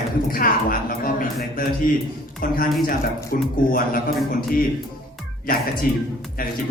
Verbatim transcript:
คือผมเป็นวัดแล้วก็มีคาแรคเตอร์ที่ค่อนข้างที่จะแบบกวนๆแล้วก็เป็นคนที่อยากจะจีบอยากจะจีบ